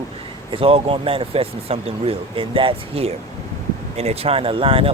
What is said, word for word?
It's all going to manifest in something real, and that's here. And they're trying to line up